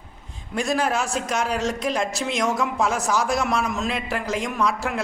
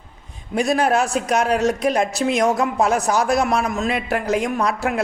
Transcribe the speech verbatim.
மிதுன ராசிக்காரர்களுக்கு லட்சுமி யோகம் பல சாதகமான முன்னேற்றங்களையும் மாற்றங்களையும்